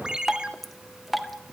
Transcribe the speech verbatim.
(no speech)